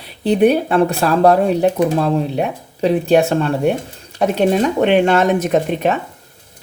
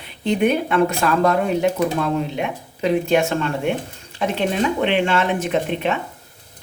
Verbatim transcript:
இது நமக்கு சாம்பாரும் இல்லை, குருமாவும் இல்லை, ஒரு வித்தியாசமானது. அதுக்கு என்னென்னா ஒரு நாலஞ்சு கத்திரிக்காய்